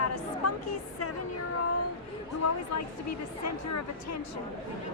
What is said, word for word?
A spunky seven-year-old who always likes to be the center of attention.